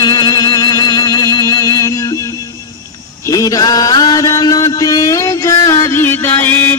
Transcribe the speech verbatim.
হীরার আলোতে যার হৃদয়ে